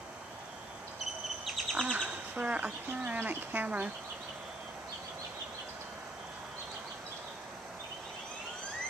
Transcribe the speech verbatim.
Uh, for a panoramic camera.